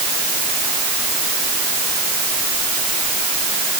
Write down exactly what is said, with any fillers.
(no speech)